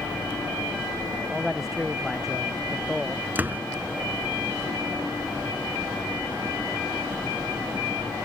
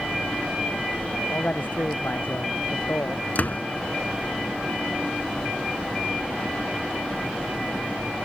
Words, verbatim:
All that is true, Pancho. Let's go.